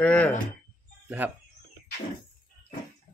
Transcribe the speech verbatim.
เออนะครับ